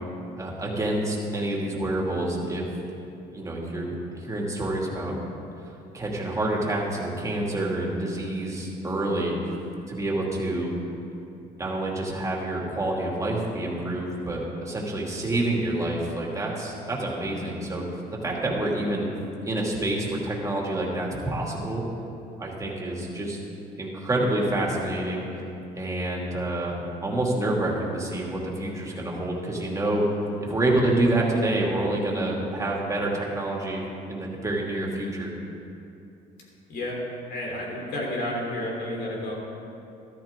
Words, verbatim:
uh, against any of these wearables if, you know, you're hearing stories about catching heart attacks and cancer and disease early, to be able to not only just have your quality of life be improved, but essentially saving your life, like that's that's amazing. So the fact that we're even in a space where technology like that's possible, I think is just incredibly fascinating and uh, almost nerve-wracking to see what the future is going to hold. Because you know, if we're able to do that today, we're only going to have better technology in the very near future. Yeah, hey, I, we gotta get out of here. I know you gotta go.